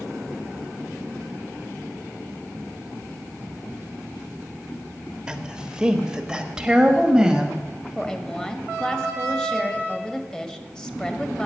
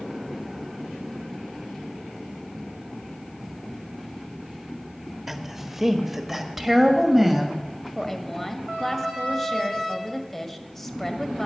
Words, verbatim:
And to think that that terrible man. Pour a wine glassful of sherry over the fish, spread with butter.